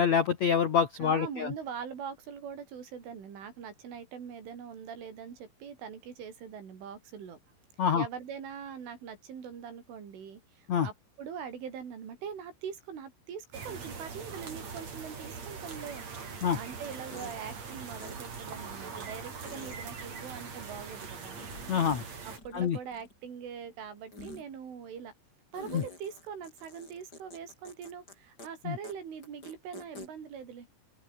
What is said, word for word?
లేపోతే ఎవరి బాక్స్ ఆ! వాళ్ళకే ముందు వాళ్ళ బాక్సులు కూడా చూసేదాన్ని. నాకు నచ్చిన ఐటెమ్ ఏదైనా ఉందా లేదా అని చెప్పి తనిఖీ చేసేదాన్ని బాక్సుల్లో. ఆహా! ఎవరిదైనా నాకు నచ్చింది ఉందనుకోండి, ఆ! అప్పుడు అడిగేదాన్ననమాట. "ఏ నాది తీసుకో, నాది తీసుకో కొంచెం పర్లేదులే నీకు కొంచెం నేను తీసుకుంటానులే." ఆ! అంటే ఇలాగ యాక్టింగ్ మొదలుపెట్టేదాన్ననమాట. డైరెక్ట్‌గా నీది నాకివ్వు అంటే బాగోదు కదా! ఆహా! అప్పట్లో అది కూడా యాక్టింగే కాబట్టి నేను ఇలా "పర్వాలేదు తీసుకో నాది సగం తీసుకో వేసుకొని తిను." "ఆ! సరేలే నీది మిగిలిపోయినా ఇబ్బంది లేదులే."